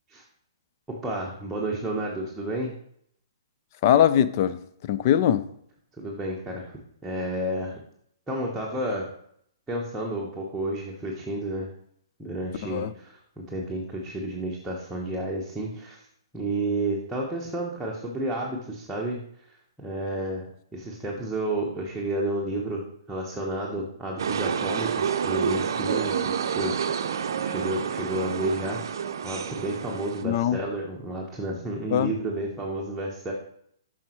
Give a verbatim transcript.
Opa, boa noite, Leonardo. Tudo bem? Fala, Vitor. Tranquilo? Tudo bem, cara. É, Então, eu tava pensando um pouco hoje, refletindo, né? Durante Aham. um tempinho que eu tiro de meditação diária, assim. E tava pensando, cara, sobre hábitos, sabe? É, Esses tempos eu, eu cheguei a ler um livro relacionado a hábitos atômicos, do James Clear, não sei se tu chegou, chegou a ver já. Um hábito bem famoso, Não. best-seller, um hábito, né? Um Hã? livro bem famoso, best-seller.